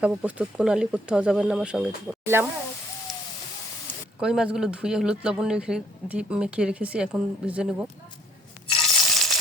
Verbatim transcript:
খাবো প্রস্তুত, কোনালি কোথাও যাবেন না, আমার সঙ্গে দিলাম। কই মাছগুলো ধুয়ে হলুদ লবণ রেখে মেখে রেখেছি, এখন ভেজে নেব।